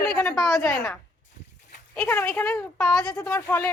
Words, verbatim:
এখানে পাওয়া যায় না, এখানে এখানে পাওয়া যাচ্ছে তোমার ফলের